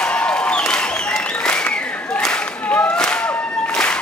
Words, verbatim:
(no speech)